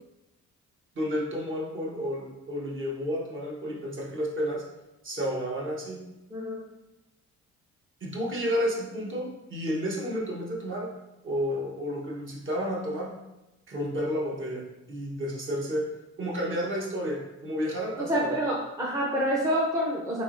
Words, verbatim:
donde él tomó alcohol o o lo llevó a tomar alcohol y pensar que las penas se ahogaban así. Y tuvo que llegar a ese punto, y en ese momento, en vez de tomar, o o lo que lo incitaban a tomar, romper la botella y deshacerse, como cambiar la historia, como viajar al O sea, pasado. pero ajá, pero eso con o sea